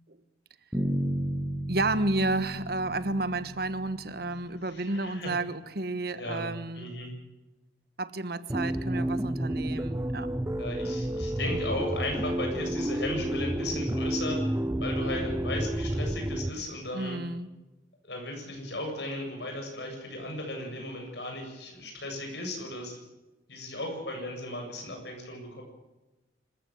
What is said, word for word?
Ja, mir, äh, einfach mal meinen Schweinehund, ähm, überwinde und sage: „Okay, Ja, ähm, mhm. habt ihr mal Zeit? Können wir was unternehmen?“ Ja. Ja, ich ich denke auch einfach, bei dir ist diese Hemmschwelle 'n bisschen größer, weil du halt weißt, wie stressig das ist und dann Mhm. dann willst du dich nicht aufdrängen, wobei das vielleicht für die anderen in dem Moment gar nicht stressig ist oder s die sich auch freuen, wenn sie mal 'n bisschen Abwechslung bekommen.